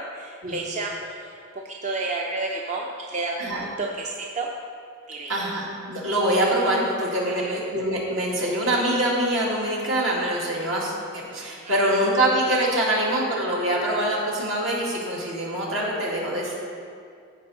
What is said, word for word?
Le echamos un poquito de agrio de limón y le damos un Ajá. toquecito divino. Ajá, lo voy a probar porque me, me, me- me enseñó una amiga mía dominicana, me lo enseñó así. Pero nunca vi que le echara limón, pero lo voy a probar la próxima vez y si coincidimos otra vez te dejo de